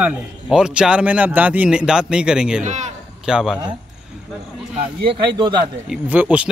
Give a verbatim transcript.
और चार महीने अब दांत ही दांत नहीं करेंगे ये लोग। क्या बात है। ये खाई दो दांत है। उसने